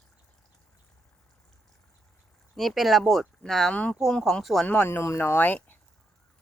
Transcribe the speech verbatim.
นี่เป็นระบบน้ำพุ่งของสวนหม่อนหนุ่มน้อย